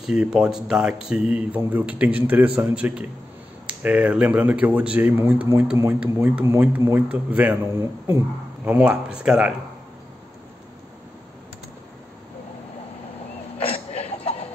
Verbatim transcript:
que pode dar aqui, vamos ver o que tem de interessante aqui. É, lembrando que eu odiei muito, muito, muito, muito, muito, muito Venom um. Vamos lá, pra esse caralho.